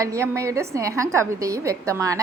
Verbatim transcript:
വല്യമ്മയുടെ സ്നേഹം കവിതയിൽ വ്യക്തമാണ്.